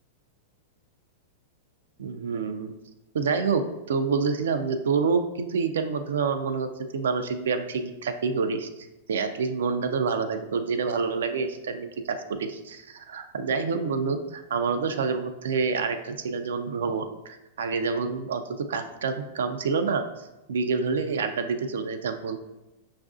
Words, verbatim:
হম। তো যাই হোক, তো বলতেছিলাম যে তোরও কিন্তু এটার মাধ্যমে আমার মনে হচ্ছে তুই মানসিক ব্যায়াম ঠিকঠাকই করিস, যে অ্যাটলিস্ট মনটা তোর ভালো থাকে, তোর যেটা ভালো লাগে সেটা নিয়ে তুই কাজ করিস। আর যাই হোক বন্ধু, আমারও তো শখের মধ্যে আরেকটা ছিল, যেমন ভ্রমণ। আগে যেমন অত তো কাজ টাজ কাম ছিল না, বিকেল হলে আড্ডা দিতে চলে যেতাম বন্ধু।